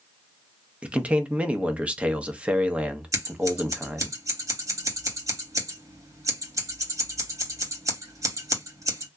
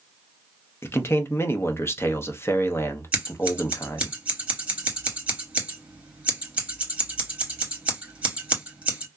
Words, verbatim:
It contained many wondrous tales of fairyland and olden time.